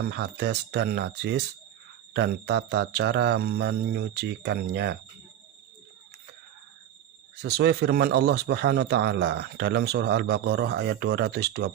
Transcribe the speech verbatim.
hadas dan najis dan tata cara menyucikannya. Sesuai firman Allah Subhanahu wa taala dalam surah Al-Baqarah ayat dua ratus dua puluh